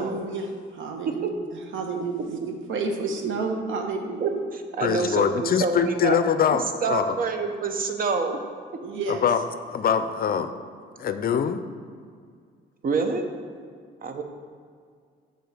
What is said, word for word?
Hallelujah. Hallelujah. Hallelujah. You pray for snow. Hallelujah. Praise Lord. You just picked it up about stop uh, praying for snow. Yes. About about uh, at noon. Really? I would